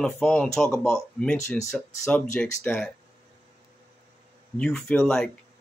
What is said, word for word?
on the phone talk about mention su subjects that you feel like